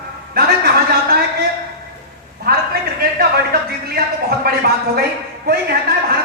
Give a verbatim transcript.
दादा कहा जाता है कि भारत ने क्रिकेट का वर्ल्ड कप जीत लिया तो बहुत बड़ी बात हो गई। कोई कहता है भारत